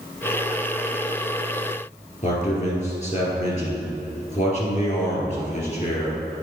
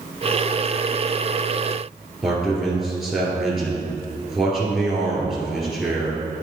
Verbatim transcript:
Doctor Vince sat rigid, clutching the arms of his chair.